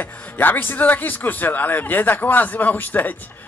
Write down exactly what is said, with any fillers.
Já bych si to taky zkusil, ale mě je taková zima už teď.